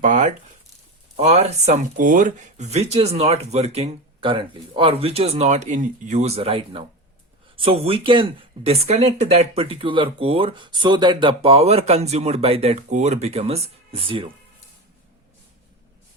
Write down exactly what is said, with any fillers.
part or some core which is not working currently or which is not in use right now. So we can disconnect that particular core so that the power consumed by that core becomes zero.